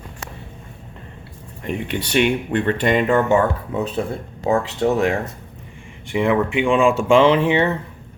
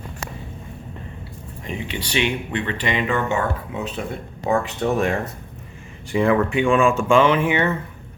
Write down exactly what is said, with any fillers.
And you can see we've retained our bark, most of it. Bark's still there. See how we're peeling off the bone here?